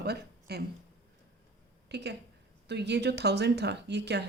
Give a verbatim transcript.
Power M. ठीक है, तो ये जो थाउजेंड था ये क्या है,